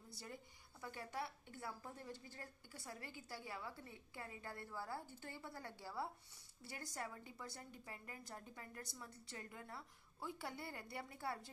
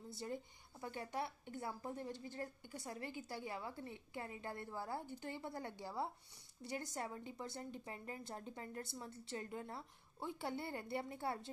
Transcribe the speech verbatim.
ਜਿਹੜੇ ਆਪਾਂ कहता एग्जाम्पल ਦੇ ਵਿੱਚ ਵੀ ਜਿਹੜੇ ਇੱਕ ਸਰਵੇ ਕੀਤਾ ਗਿਆ ਵਾ ਕੈਨੇਡਾ ਦੇ ਦੁਆਰਾ ਜਿੱਥੋਂ ਇਹ ਪਤਾ ਲੱਗਿਆ ਵਾ ਵੀ ਜਿਹੜੇ seventy percent ਡਿਪੈਂਡੈਂਟਸ ਆ ਡਿਪੈਂਡੈਂਟਸ ਮਤਲਬ ਚਿਲਡਰਨ ਆ ਉਹ ਇਕੱਲੇ ਰਹਿੰਦੇ ਆਪਣੇ ਘਰ ਵਿੱਚ